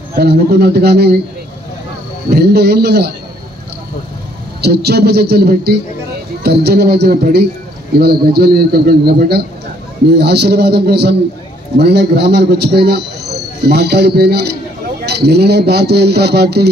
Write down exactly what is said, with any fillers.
కానీ అనుకున్నట్టుగానే రెండేళ్లుగా చర్చోపచర్చలు పెట్టి తర్జన భర్జన పడి ఇవాళ గజ్వేల్ నియోజకవర్గం నిలబడ్డా. మీ ఆశీర్వాదం కోసం మొన్న గ్రామానికి వచ్చిపోయినా మాట్లాడిపోయినా. నిన్ననే భారతీయ జనతా పార్టీ